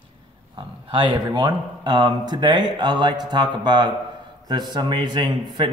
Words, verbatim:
Um, hi everyone. Um, today I'd like to talk about this amazing fitness